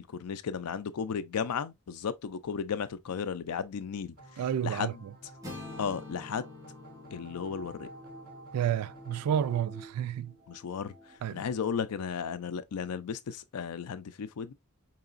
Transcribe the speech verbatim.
الكورنيش كده من عند كوبري الجامعه بالظبط، كوبري جامعه القاهره اللي بيعدي النيل ايوه لحد عارفه. اه لحد اللي هو الوراق. ياه مشوار برضه. مشوار. انا ايوه. عايز اقول لك، انا انا ل- انا لبست س- آه، الهاند فري في ودني.